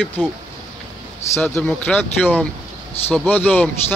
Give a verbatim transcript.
sa demokratijom, slobodom, šta